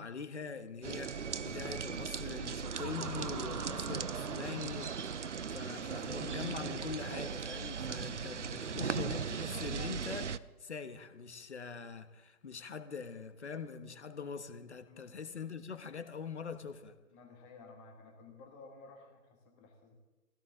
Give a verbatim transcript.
عليها ان هي بدايه العصر الفاطمي والعصر العثماني، فهو مجمع من كل حاجه. فانت تحس ان انت سايح، مش مش حد فاهم، مش حد مصري. انت انت بتحس ان انت بتشوف حاجات اول مره تشوفها. لا دي حقيقة، أنا معاك. أنا كنت برضه أول مرة أروح حسيت بالإحساس ده.